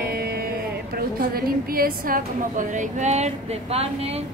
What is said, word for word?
Eh, productos de limpieza, como podréis ver, de panes,